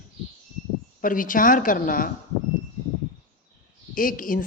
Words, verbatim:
पर विचार करना एक इंसान